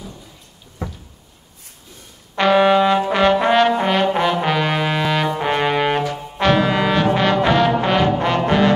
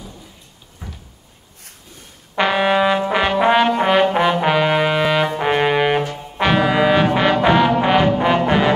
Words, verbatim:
(no speech)